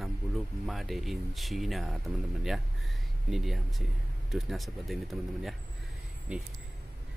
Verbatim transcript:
enam puluh made in China teman-teman ya. Ini dia mesin, dusnya seperti ini teman-teman ya. Nih